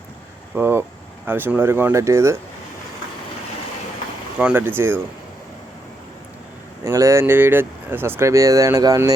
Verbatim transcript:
അപ്പോൾ ആവശ്യമുള്ളവർ കോൺടാക്റ്റ് ചെയ്ത് കോൺടാക്റ്റ് ചെയ്തു. നിങ്ങൾ എൻ്റെ വീഡിയോ സബ്സ്ക്രൈബ് ചെയ്താണ് കാണുന്നത്